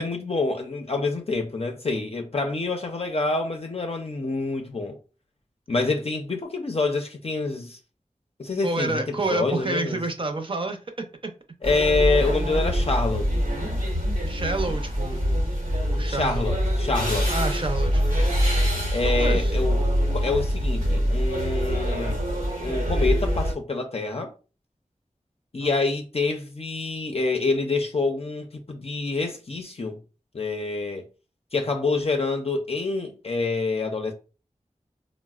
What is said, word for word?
é muito bom ao mesmo tempo, né? Não sei. Eu- Pra mim eu achava legal, mas ele não era um anime muito bom. Mas ele tem bem poucos episódios, acho que tem uns. Não sei se ele Qual tem vinte era, qual é a episódios, porcaria que você né? gostava? Fala. É, o nome dele era Charlotte. Shallow, tipo. O Charlotte. Charlotte. Charlotte. Ah, Charlotte. É, eu, é o seguinte: um, um cometa passou pela Terra. E aí teve. É, ele deixou algum tipo de resquício. é, que acabou gerando em é, adolescentes.